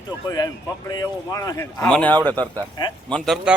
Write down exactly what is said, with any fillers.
તો કોઈ પકડે એવો માણસ મને આવડે તરતા મને તરતા